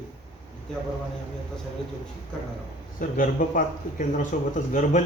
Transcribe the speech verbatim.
त्याप्रमाणे आम्ही आता सगळे चौकशी करणार आहोत. सर, गर्भपात केंद्रासोबतच गर्भ